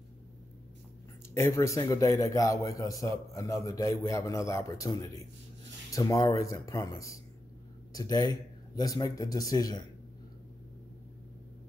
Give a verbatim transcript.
Every single day that God wakes us up, another day, we have another opportunity. Tomorrow isn't promised. Today, let's make the decision